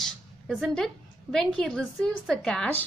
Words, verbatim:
isn't it? When he receives the cash,